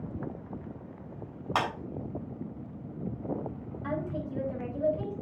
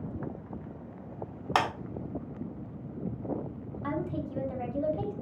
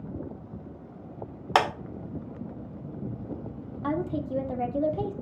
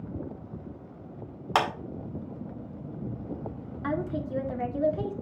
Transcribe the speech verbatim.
I will take you at the regular pace.